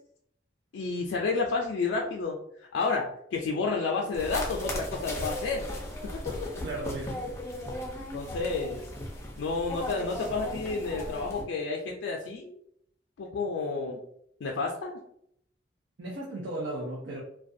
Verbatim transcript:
y se arregla fácil y rápido. Ahora, que si borras la base de datos, otra cosa va a hacer. Entonces, no, no, te, no te pasa a ti en el trabajo que hay gente así, un poco nefasta. Nefasta en todo lado, ¿no? Pero